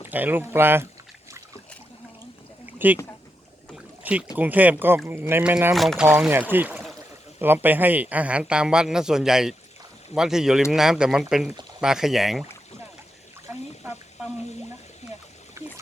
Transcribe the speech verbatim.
ถ่ายรูปปลาที่ที่กรุงเทพก็ในแม่น้ำลำคลองเนี่ยที่เราไปให้อาหารตามวัดนะส่วนใหญ่วัดที่อยู่ริมน้ำแต่มันเป็นปลาแขยงอันนี้ปลาปลามูนะเนี่ยที่